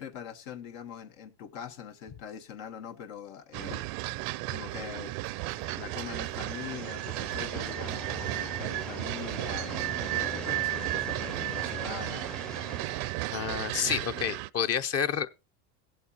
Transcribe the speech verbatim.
preparación, digamos, en, en tu casa, no sé, tradicional o no, pero eh, como que la comen en familia, Ah, sí, ok. Podría ser.